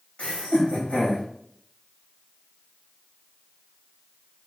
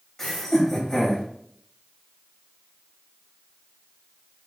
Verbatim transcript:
(no speech)